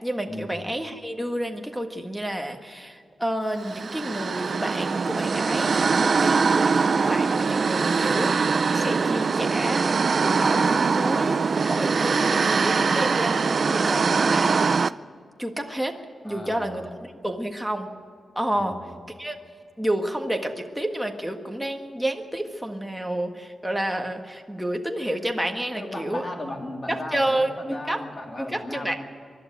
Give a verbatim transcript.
Nhưng mà, kiểu, bạn ấy hay đưa ra những cái câu chuyện như là, ờ, những cái người bạn của bạn ấy thì lại là những người, kiểu, sẽ chi trả mỗi mỗi em nha, thì là chu cấp hết, dù cho là người ta có đi cùng hay không. Ờ, kiểu như, dù không đề cập trực tiếp nhưng mà, kiểu, cũng đang gián tiếp phần nào, gọi là, gửi tín hiệu cho bạn ấy là, Tức bạn kiểu, bạ rồi bạn bạn cấp bạ cho chu bạn cấp bạ chu cấp bạn cho bạn.